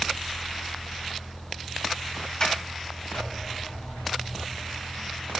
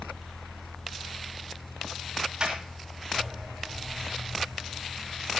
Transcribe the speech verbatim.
(no speech)